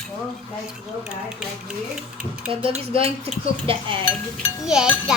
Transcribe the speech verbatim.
So, let's go guys, like this. So, Gabi is going to cook the egg. Yes, guys.